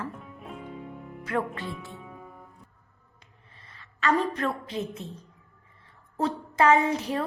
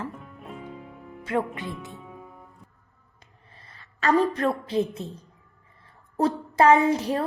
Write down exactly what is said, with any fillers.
প্রকৃতি। আমি প্রকৃতি, উত্তাল ঢেউ